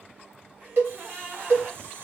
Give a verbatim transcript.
(no speech)